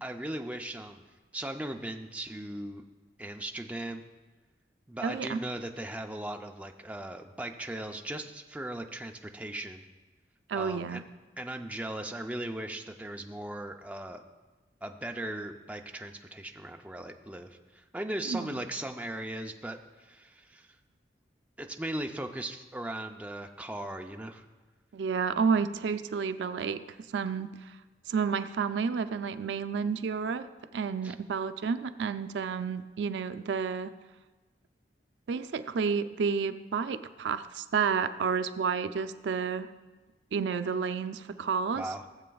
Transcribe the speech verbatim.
I really wish um so I've never been to Amsterdam, but Oh I do yeah. know that they have a lot of like uh bike trails just for like transportation. Oh Um yeah. and and I'm jealous. I really wish that there was more uh a better bike transportation around where I like live. I know there's some in like some areas, but it's mainly focused around uh car, you know? Yeah, oh, I totally relate because um, some of my family live in like mainland Europe and Belgium, and um, you know, the basically the bike paths there are as wide as the, you know, the lanes for cars. Wow.